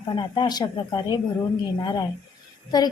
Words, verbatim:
आपण आता अशा प्रकारे भरून घेणार आहे. तर